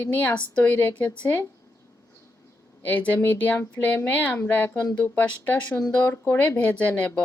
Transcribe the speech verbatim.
চিনি আস্তই রেখেছি। এই যে মিডিয়াম ফ্লেমে আমরা এখন দুপাশটা সুন্দর করে ভেজে নেব।